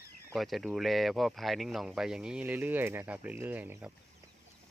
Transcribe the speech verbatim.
ก็จะดูแลพ่อพายนิ่งหน่องไปอย่างนี้เรื่อยๆนะครับเรื่อยๆนะครับ